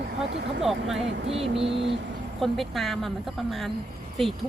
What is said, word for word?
เพราะที่เขาบอกมาที่มีคนไปตามอ่ะมันก็ประมาณสี่ทุ่ม